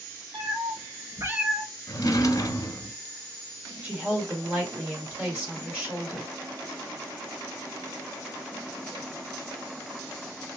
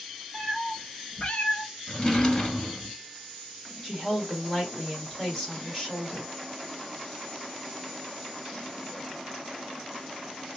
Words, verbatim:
She held them lightly in place on her shoulder.